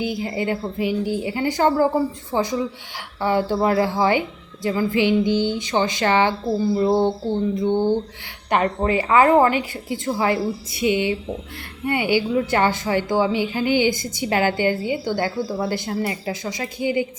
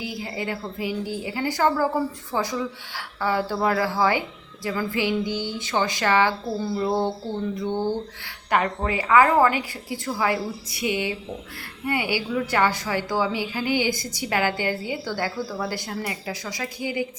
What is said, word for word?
এই দেখো ভেন্ডি, এখানে সব রকম ফসল তোমার হয়, যেমন ভেন্ডি, শসা, কুমড়ো, কুঁদরু, তারপরে আরও অনেক কিছু হয়, উচ্ছে, হ্যাঁ এগুলোর চাষ হয়। তো আমি এখানেই এসেছি বেড়াতে আজকে। তো দেখো তোমাদের সামনে একটা শসা খেয়ে দেখছি।